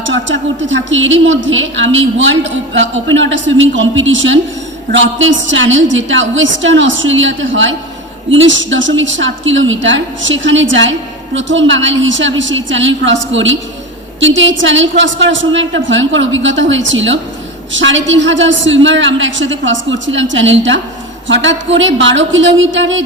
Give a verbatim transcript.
চর্চা করতে থাকি। এরই মধ্যে আমি world open water swimming competition রটনেস channel, যেটা ওয়েস্টার্ন অস্ট্রেলিয়াতে হয়, উনিশ দশমিক সাত কিলোমিটার, সেখানে যাই। প্রথম বাঙালি হিসাবে সেই চ্যানেল ক্রস করি। কিন্তু এই চ্যানেল ক্রস করার সময় একটা ভয়ঙ্কর অভিজ্ঞতা হয়েছিল। সাড়ে তিন হাজার সুইমার আমরা একসাথে ক্রস করছিলাম চ্যানেলটা। হঠাৎ করে বারো কিলোমিটারে